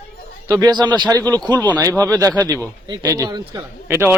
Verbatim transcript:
তো বেশ আমরা শাড়িগুলো খুলবো না, এইভাবে দেখা দিব। এই যে এটা